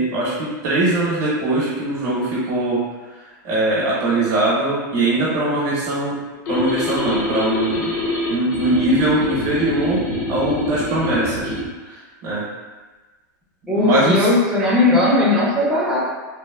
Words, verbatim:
Eu acho que três anos depois que o jogo ficou é, atualizado e ainda para uma versão, para uma versão não, para um, um, um nível inferior ao das promessas, né? O Mas jogo, se eu não me engano, ele não foi barato.